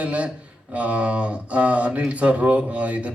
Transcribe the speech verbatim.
Anil sir ಇದನ್ನ